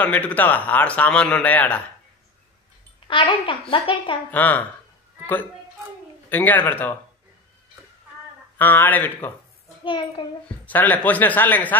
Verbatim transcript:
పెట్టుకుతావా ఆడ సామాన్లు ఉన్నాయి ఆడ ఇంకేడ పెడతావు ఆడే పెట్టుకో సరేలే పోసిన సార్లే ఇంకా